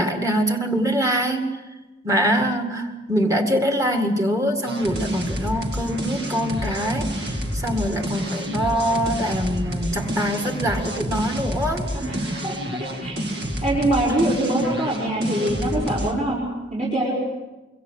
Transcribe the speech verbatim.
lại cho nó đúng deadline. Mà mình đã trễ deadline thì chớ, xong rồi lại còn phải lo cơm nước con cái, xong rồi lại còn phải lo làm trọng tài phân giải cho tụi nó nữa. Em nhưng mà ví dụ bố nó có ở nhà thì nó có sợ bố nó không? Thì nó chơi